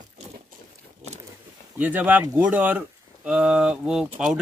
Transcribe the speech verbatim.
ये जब आप गुड़ और आ, वो पाउडर